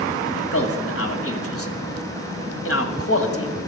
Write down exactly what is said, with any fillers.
go for the, our pictures. In our quality,